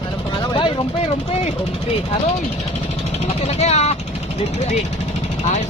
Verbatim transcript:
Anong pangalawa? Bay, rumpi, rumpi. Rumpi. Aroy. Laki-laki ah. Rumpi. Ayos